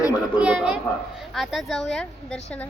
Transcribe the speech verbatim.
आता जाऊया दर्शना